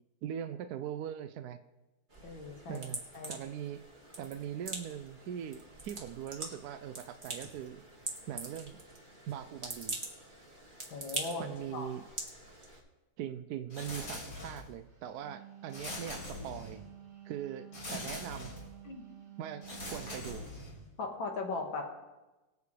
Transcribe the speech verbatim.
เรื่องมันก็จะเวอร์เวอร์ใช่ไหมเออใช่เออใช่แต่มันมีแต่มันมีเรื่องหนึ่งที่ที่ผมดูแล้วรู้สึกว่าเออประทับใจก็คือหนังเรื่องบาฮูบาลีโอ้มันมีต่อจริงจริงมันมีสามภาคเลยแต่ว่าอันเนี้ยไม่อยากสปอยคือแต่แนะนำว่าควรไปดูพอพอจะบอกแบบ